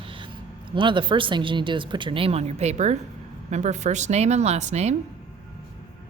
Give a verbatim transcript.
One of the first things you need to do is put your name on your paper. Remember, first name and last name.